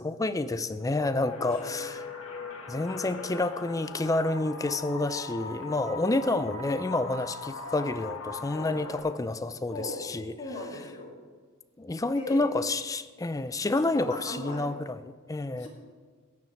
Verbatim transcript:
ごいですね。なんか、全然気楽に気軽に行けそうだし、まあお値段もね、今お話聞く限りだとそんなに高くなさそうですし、そうなんですよ。意外となんかし、えー知らないのが不思議なぐらい。え